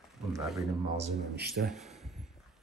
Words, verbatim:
Bunlar benim malzemem işte.